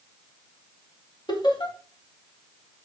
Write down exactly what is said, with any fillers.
(no speech)